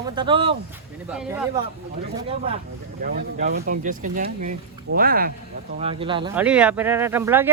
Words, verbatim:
มันตะdong. Ini Pak. Ini Pak. Ini Pak. Gawon gawon tong gas kanya. Wah, tong lagi lah. Ali ya, pera datang belanja.